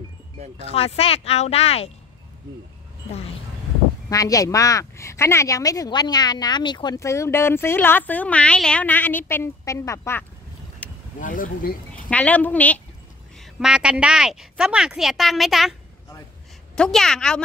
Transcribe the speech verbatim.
ขอแทรกเอาได้ได้งานใหญ่มากขนาดยังไม่ถึงวันงานนะมีคนซื้อเดินซื้อล้อซื้อไม้แล้วนะอันนี้เป็นเป็นแบบว่างานเริ่มพรุ่งนี้งานเริ่มพรุ่งนี้มากันได้สมัครเสียตังค์ไหมจ๊ะทุกอย่างเอา